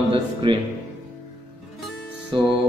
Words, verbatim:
on the screen. So